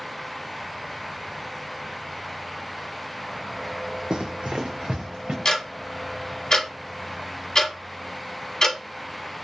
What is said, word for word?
(no speech)